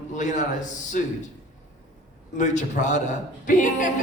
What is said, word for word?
Leonardo sued Mucha Prada. Bing!